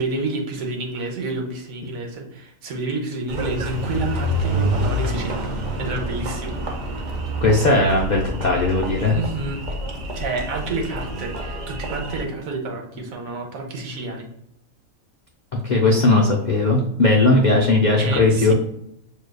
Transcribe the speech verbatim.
vedevi gli episodi in inglese, io li ho visti in inglese, se vedevi gli episodi in inglese, in quella parte non parlavano in siciliano, ed era bellissimo. Questo è un bel dettaglio, devo dire. Mm-hmm. Cioè, anche le carte, tutte quante le carte dei tarocchi sono tarocchi siciliani. Ok, questo non lo sapevo. Bello, mi piace, mi piace ancora di più.